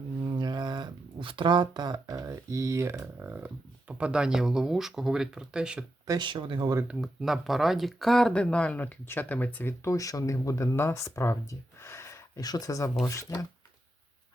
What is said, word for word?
втрата і попадання в ловушку говорять про те, що те, що вони говоритимуть на параді, кардинально відрізнятиметься від того, що у них буде насправді. І що це за башня?